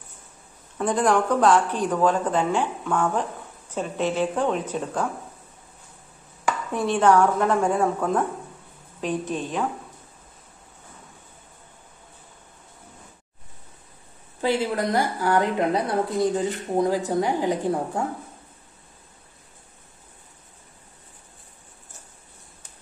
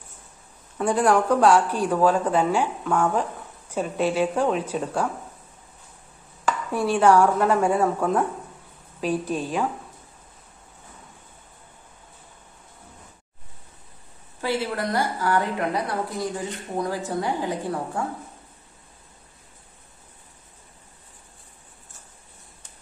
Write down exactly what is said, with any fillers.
എന്നിട്ട് നമുക്ക് ബാക്കി ഇതുപോലൊക്കെ തന്നെ മാവ് ചിരട്ടയിലേക്ക് ഒഴിച്ചെടുക്കാം. ഇനി ഇത് ആറുന്നിടം വരെ നമുക്കൊന്ന് വെയിറ്റ് ചെയ്യാം. അപ്പോൾ ഇതിവിടെ ഒന്ന് ആറിയിട്ടുണ്ട്. നമുക്കിനി ഇതൊരു സ്പൂൺ വെച്ചൊന്ന് ഇളക്കി നോക്കാം.